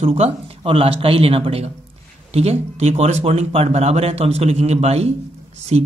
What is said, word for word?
शुरू का और लास्ट का ही लेना पड़ेगा। ठीक है, तो ये कॉरेस्पॉन्डिंग पार्ट बराबर है, तो हम इसको लिखेंगे बाई सी